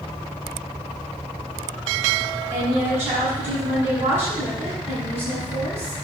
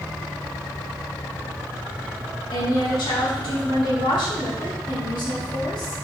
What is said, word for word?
Any child could do Monday washing with it and use it for us.